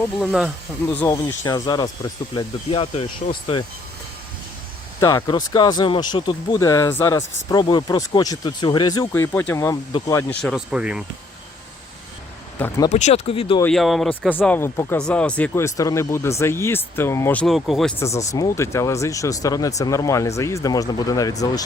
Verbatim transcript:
Роблена зовнішня, зараз приступлять до п'ятої, шостої. Так, розказуємо, що тут буде. Зараз спробую проскочити цю грязюку і потім вам докладніше розповім. Так, на початку відео я вам розказав, показав, з якої сторони буде заїзд. Можливо, когось це засмутить, але з іншої сторони це нормальні заїзди, можна буде навіть залишити